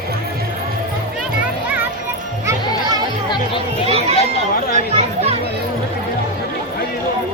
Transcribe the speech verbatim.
વારો આવી